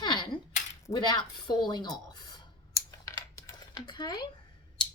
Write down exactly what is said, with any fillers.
can without falling off. Okay.